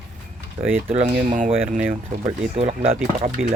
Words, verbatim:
So ito lang yung mga wire na yun. So itulak dati pa kabila.